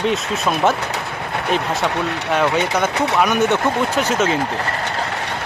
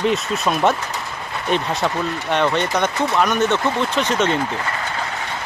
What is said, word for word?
খুবই সুসংবাদ এই ভাষাফুল হয়ে তারা খুব আনন্দিত, খুব উচ্ছ্বসিত কিন্তু।